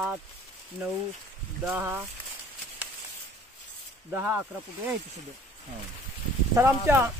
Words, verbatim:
सात नऊ दहा दहा अकरा फूट यायचे सध्या. तर आमच्या